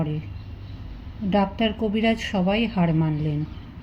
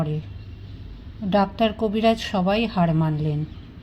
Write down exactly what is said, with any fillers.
Doctor কবিরাজ সবাই হার মানলেন।